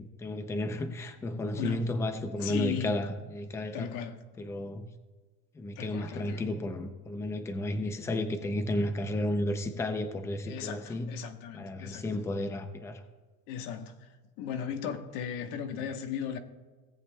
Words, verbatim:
tengo que tener los conocimientos básicos por lo menos de Sí, cada, de cada tal etapa, cual, pero me tal quedo cual, más te tranquilo entiendo. por, lo- por lo menos de que no es necesario que tenga que tener una carrera universitaria, por decirlo Exacto, así, exactamente, para exacto, recién poder aspirar. exacto. Bueno, Víctor, te espero que te haya servido la